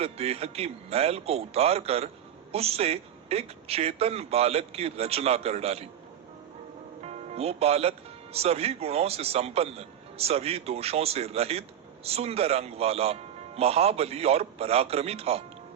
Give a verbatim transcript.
देह की मैल को उतारकर उससे एक चेतन बालक की रचना कर डाली। वो बालक सभी गुणों से संपन्न, सभी दोषों से रहित, सुंदर अंग वाला, महाबली और पराक्रमी था।